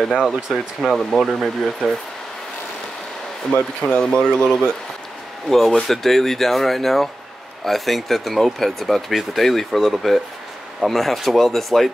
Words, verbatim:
And now it looks like it's coming out of the motor, maybe right there. It might be coming out of the motor a little bit. Well, with the daily down right now, I think that the moped's about to be at the daily for a little bit. I'm gonna have to weld this light